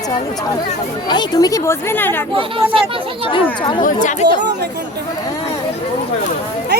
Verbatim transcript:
এই তুমি কি বসবে না রাখবো? চলো যাবে তো।